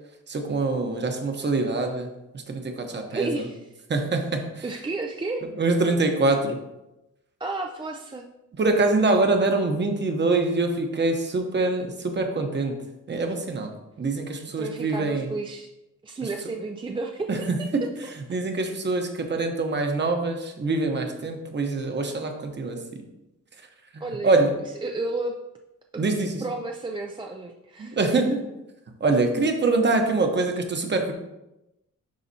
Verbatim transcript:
Se eu com, já sou uma pessoa de idade, os trinta e quatro já pesa. Ei, os quê? Os quê? Os trinta e quatro. Ah, poça. Por acaso ainda agora deram vinte e dois e eu fiquei super, super contente. É, é bom sinal. Dizem que as pessoas Para que ficar mais vivem. feliz. Se me As dessem vinte e dois. Dizem que as pessoas que aparentam mais novas vivem mais tempo, pois oxalá que continue assim. Olha, Olha, eu, eu diz, diz. diz. provo essa mensagem. Olha, queria te perguntar aqui uma coisa que eu estou super